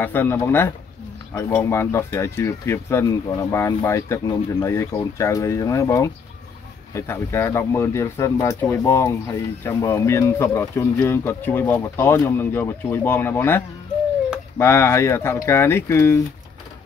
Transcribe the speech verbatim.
sân là bóng ná ai bóng bàn đọc sẽ chịu phiệp sân còn là bàn bài tập nôm chuẩn này còn chào người giống bóng hay thả cái đọc mơn thì sân ba chui bong hay trong bờ miền sập đỏ chôn dương còn chui bong và to nhom đừng giờ mà chui bong là bóng ná ba hay thả cái ní cứ